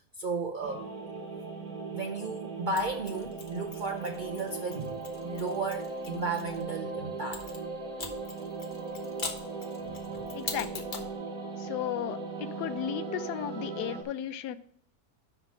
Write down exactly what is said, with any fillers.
So um, when you buy new, look for materials with lower environmental impact. Exactly. So it could lead to some of the air pollution.